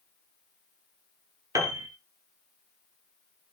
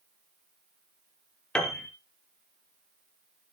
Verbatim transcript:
(no speech)